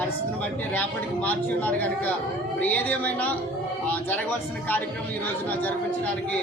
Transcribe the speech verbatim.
పరిస్థితిని బట్టి రేపటికి మార్చి ఉన్నారు కనుక ఏదేమైనా జరగవలసిన కార్యక్రమం ఈ రోజున జరిపించడానికి